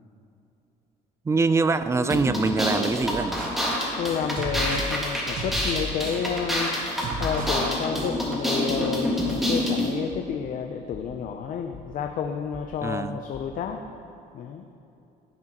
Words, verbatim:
Như như bạn là doanh nghiệp mình là làm cái gì vậy? Tôi làm về sản xuất mấy cái đồ gia dụng, rồi cái thiết bị điện tử nhỏ nhỏ ấy, gia công cho à. một số đối tác. Đấy.